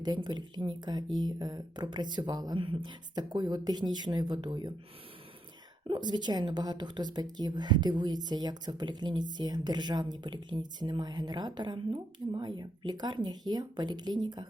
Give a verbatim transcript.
день поліклініка і пропрацювала з такою от технічною водою. Ну, звичайно, багато хто з батьків дивується, як це в поліклініці, в державній поліклініці немає генератора. Ну, немає. В лікарнях є, в поліклініках.